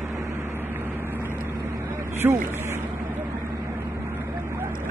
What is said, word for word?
شوف